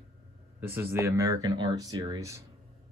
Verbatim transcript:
This is the American Art Series.